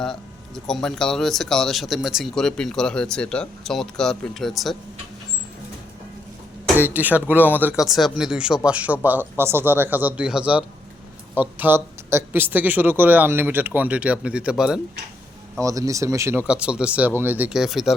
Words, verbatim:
যে combine colour রয়েছে, কালারের সাথে ম্যাচিং করে প্রিন্ট করা হয়েছে। এটা চমৎকার প্রিন্ট হয়েছে। এই টি শার্টগুলো আমাদের কাছে আপনি দুইশো, পাঁচশো, পাঁচ হাজার, এক হাজার, দুই হাজার অর্থাৎ এক পিস থেকে শুরু করে আনলিমিটেড কোয়ান্টিটি আপনি দিতে পারেন। আমাদের নিচের মেশিনও কাজ চলতেছে এবং এইদিকে ফিতার